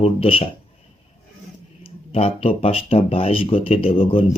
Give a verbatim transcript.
দুর্দশা। প্রাত পাঁচটা বাইশ গতে দেবগণ